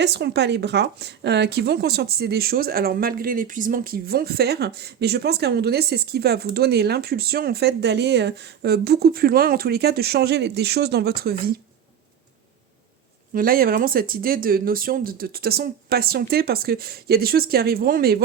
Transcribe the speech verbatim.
baisseront pas les bras, euh, qui vont conscientiser des choses, alors malgré l'épuisement qu'ils vont faire, mais je pense qu'à un moment donné, c'est ce qui va vous donner l'impulsion en fait d'aller euh, euh, beaucoup plus loin, en tous les cas de changer les, des choses dans votre vie. Là, il y a vraiment cette idée de notion de, de, de toute façon patienter parce qu'il y a des choses qui arriveront, mais